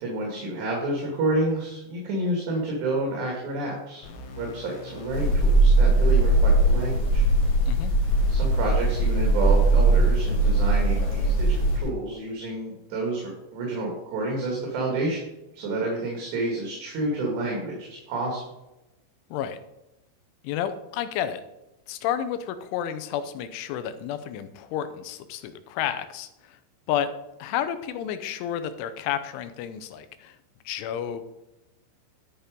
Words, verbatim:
Then once you have those recordings, you can use them to build accurate apps, websites, and learning tools that really reflect the language. Mm-hmm. Some projects even involve elders in designing these digital tools, using those original recordings as the foundation so that everything stays as true to the language as possible. Right. You know, I get it. Starting with recordings helps make sure that nothing important slips through the cracks. But how do people make sure that they're capturing things like Joe